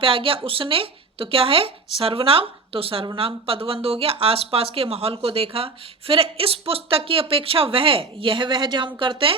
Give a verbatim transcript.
पे आ गया उसने, तो क्या है सर्वनाम, तो सर्वनाम पदबंध हो गया। आसपास के माहौल को देखा। फिर इस पुस्तक की अपेक्षा वह, यह वह जो हम करते हैं